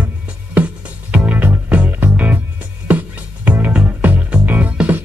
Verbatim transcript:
(no speech)